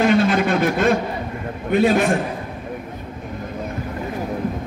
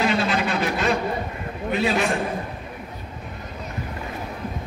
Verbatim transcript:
ಮಾಡಿಕೊಳ್ಬೇಕು. ಇಲ್ಲಿ